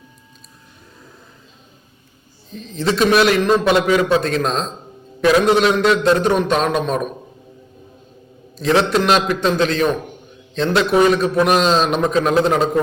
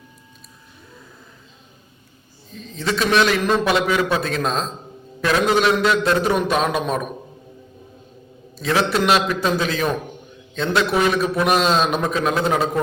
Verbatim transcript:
இதுக்கு மேல இன்னும் பல பேர் பார்த்தீங்கன்னா பிறந்ததுல இருந்தே தரித்திரம் தாண்டம் ஆடும். எதை தின்னா பித்தம் தெளியும், எந்த கோயிலுக்கு போனா நமக்கு நல்லது நடக்கும்